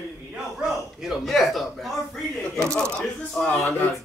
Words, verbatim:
Yo, bro. You don't yeah. Stop, man. Our free day. It's business. Oh, I got it.